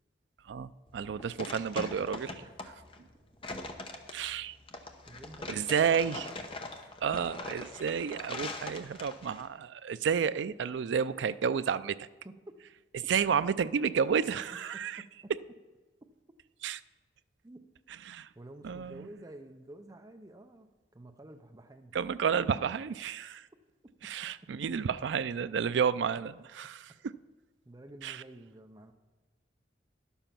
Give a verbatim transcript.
اه قال له ده اسمه فن برضه يا راجل. ازاي؟ اه ازاي ابوك هيهرب مع ازاي ايه؟ قال له ازاي ابوك هيتجوز عمتك؟ ازاي وعمتك دي متجوزه؟ ولو مش آه. متجوزة يتجوزها عادي، اه كما قال البحبحاني. كما قال البحبحاني. مين البحبحاني ده؟ ده اللي بيقعد معانا. ده راجل مزين بيقعد معاه.